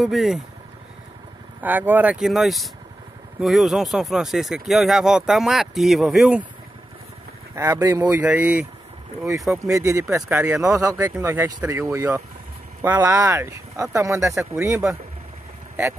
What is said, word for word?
Agora aqui nós no Riozão São Francisco aqui, ó, já voltamos ativa, viu? Abrimos hoje aí. Hoje foi o primeiro dia de pescaria nossa. Olha o que é que nós já estreou aí, ó. Com a laje. Olha o tamanho dessa curimba. É